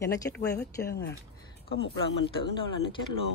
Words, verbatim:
Và nó chết queo hết trơn à. Có một lần mình tưởng đâu là nó chết luôn.